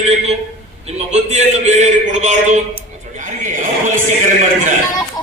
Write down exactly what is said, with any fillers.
ನಿಮ್ಮ ಬುದ್ಧಿಯನ್ನು ಬೇರೆಯವರಿಗೆ ಕೊಡಬಾರದು. ಯಾರಿಗೆ ಯಾವ ಪೊಲೀಸ್ ಕರೆ ಮಾಡಿದ್ದಾರೆ